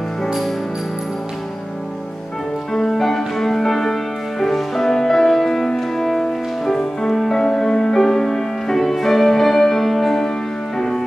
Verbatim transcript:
(no speech)